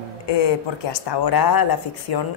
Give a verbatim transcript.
Eh, porque hasta ahora la ficción